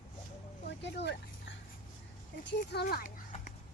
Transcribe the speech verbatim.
我จะดูวันที่เท่าไหร่